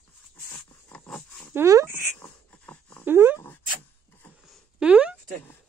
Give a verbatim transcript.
Hm? Hm? Hm?